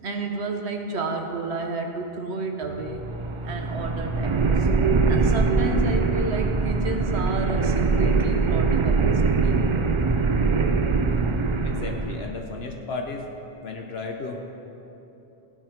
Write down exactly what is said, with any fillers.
and it was like charcoal. I had to throw it away and order times. And sometimes I feel like kitchens are secretly plotting against me. Exactly. And the funniest part is when you try to